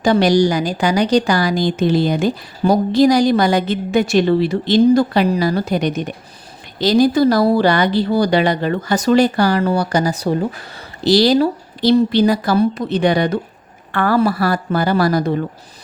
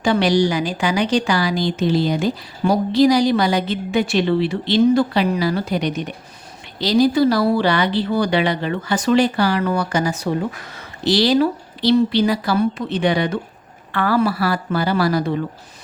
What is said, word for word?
ಮೆಲ್ಲನೆ ತನಗೆ ತಾನೇ ತಿಳಿಯದೆ ಮೊಗ್ಗಿನಲ್ಲಿ ಮಲಗಿದ್ದ ಚೆಲುವಿದು ಇಂದು ಕಣ್ಣನ್ನು ತೆರೆದಿದೆ. ಎನೆತು ನೌರಾಗಿಹೋ ದಳಗಳು ಹಸುಳೆ ಕಾಣುವ ಕನಸೊಲು, ಏನು ಇಂಪಿನ ಕಂಪು ಇದರದು ಆ ಮಹಾತ್ಮರ ಮನದೊಲು.